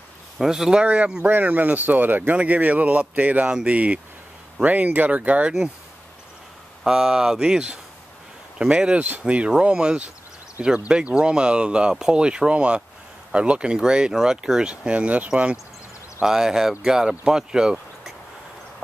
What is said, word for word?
Well, this is Larry up in Brainerd, Minnesota. Gonna give you a little update on the rain gutter garden. Uh, these tomatoes, these Romas, these are big Roma, uh, Polish Roma, are looking great in Rutgers. And this one, I have got a bunch of